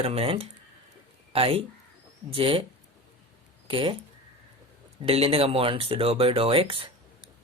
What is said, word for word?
determinant I J K ഡെല്ലിൻ്റെ components Dr by Dr X